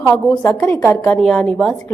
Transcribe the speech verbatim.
ಹಾಗೂ ಸಕ್ಕರೆ ಕಾರ್ಖಾನೆಯ ನಿವಾಸಿಗಳು